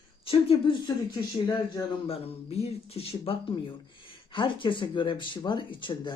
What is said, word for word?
Çünkü bir sürü kişiler canım benim, bir kişi bakmıyor. Herkese göre bir şey var içinde.